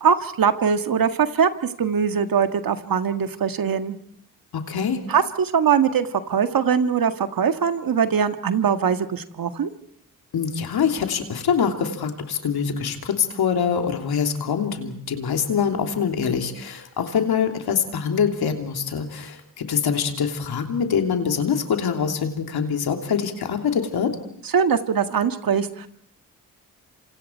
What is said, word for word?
Auch schlappes oder verfärbtes Gemüse deutet auf mangelnde Frische hin. Okay. Hast du schon mal mit den Verkäuferinnen oder Verkäufern über deren Anbauweise gesprochen? Ja, ich habe schon öfter nachgefragt, ob das Gemüse gespritzt wurde oder woher es kommt. Und die meisten waren offen und ehrlich, auch wenn mal etwas behandelt werden musste. Gibt es da bestimmte Fragen, mit denen man besonders gut herausfinden kann, wie sorgfältig gearbeitet wird? Schön, dass du das ansprichst.